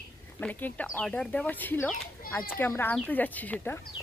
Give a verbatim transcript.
মানে কেকটা অর্ডার দেওয়া ছিল, আজকে আমরা আনতে যাচ্ছি সেটা।